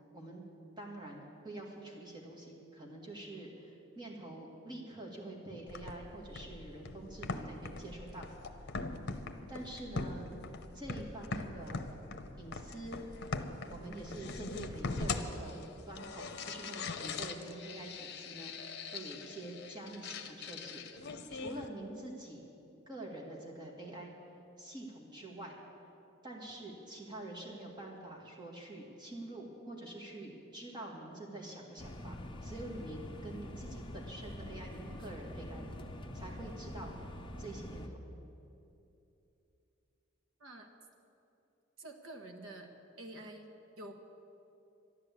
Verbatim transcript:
我们当然会要付出一些东西，可能就是念头立刻就会被 A I 或者是人工智能那边接收到。但是呢，这一方面的隐私，我们也是针对每个人的端口，就是让每个人的 A I 手机呢，都有一些加密系统设置。除了您自己个人的这个 A I 系统之外，但是其他人是没有办法说去侵入，或者是去知道您正在想的想法，只有您跟你自己本身的 A I 个人 A I 才会知道这些内容。那这个人的 A I 有